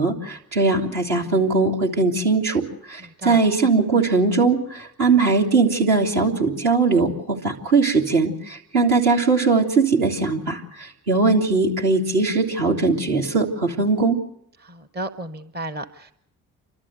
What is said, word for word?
这样大家分工会更清楚。有道理。在项目过程中，安排定期的小组交流或反馈时间，让大家说说自己的想法，有问题可以及时调整角色和分工。好的，我明白了。